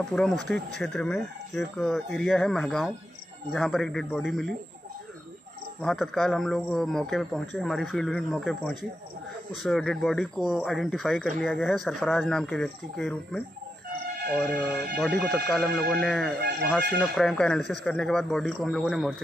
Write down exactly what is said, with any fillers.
पूरा मुफ्ती क्षेत्र में एक एरिया है महगांव, जहां पर एक डेड बॉडी मिली। वहां तत्काल हम लोग मौके पे पहुंचे, हमारी फील्ड यूनिट मौके पे पहुंची। उस डेड बॉडी को आइडेंटिफाई कर लिया गया है सरफराज नाम के व्यक्ति के रूप में, और बॉडी को तत्काल हम लोगों ने वहाँ सीन ऑफ क्राइम का एनालिसिस करने के बाद बॉडी को हम लोगों ने मोर्चे